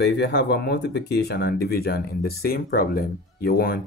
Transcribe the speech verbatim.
So if you have a multiplication and division in the same problem, you want